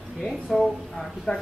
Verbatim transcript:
Oke, okay, so uh, kita